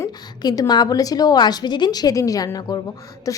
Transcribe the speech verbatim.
কিন্তু মা বলেছিল ও আসবে যেদিন সেদিনই রান্না করব। তো